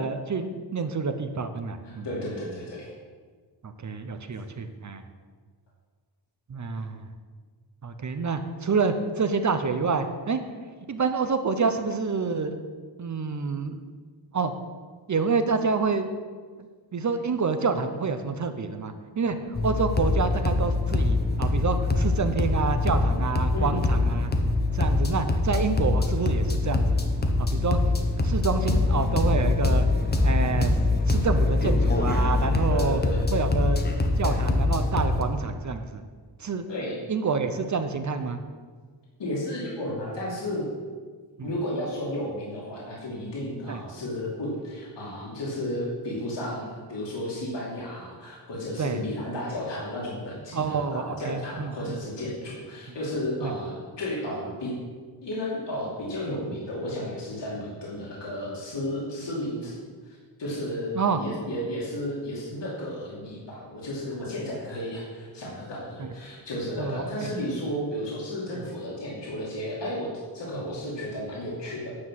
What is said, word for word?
去念书的地方，是吗？对对对对对。OK， 有趣有趣，哎，那 OK， 那除了这些大学以外，哎，一般欧洲国家是不是，嗯，哦，也会大家会，比如说英国的教堂会有什么特别的吗？因为欧洲国家大概都是以啊，比如说市政厅啊、教堂啊、广场啊这样子。那在英国是不是也是这样子？啊，比如说市中心哦，都会有一个，呃，市政府的建筑啊，然后会有个教堂，然后大的广场这样子。是，对，英国也是这样的形态吗？也是有啦，但是如果要说有名的话，那就一定啊、呃、是不啊、呃就是比不上，比如说西班牙或者是米对，兰大教堂那种等级的哦啊、教，OK，堂或者嗯嗯是建筑，就是嗯，呃最呃比应该呃比较有名的，我想也是在伦敦的那个斯斯林子，就是也哦，也也是也是那个而已吧。我就是我现在可以想得到的，嗯，就是那个。哦，OK。但是你说，比如说市政府的建筑那些，哎，我这个我是觉得蛮有趣的。